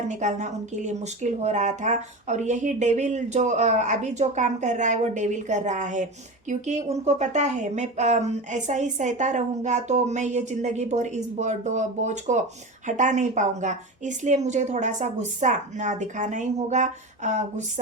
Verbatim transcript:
निकालना उनके लिए मुश्किल हो रहा था। और यही डेविल जो अभी जो काम कर रहा है वो डेविल कर रहा है, क्योंकि उनको पता है मैं ऐसा ही सहता रहूँगा तो मैं ये ज़िंदगी भर इस बोझ को हटा नहीं पाऊँगा, इसलिए मुझे थोड़ा सा गुस्सा दिखाना ही होगा। गुस्सा